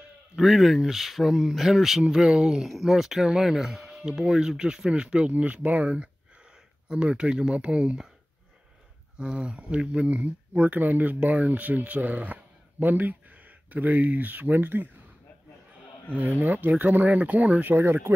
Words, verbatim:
Greetings from Hendersonville, North Carolina. The boys have just finished building this barn. I'm going to take them up home. Uh, they've been working on this barn since uh, Monday. Today's Wednesday. And uh, they're coming around the corner, so I got to quit.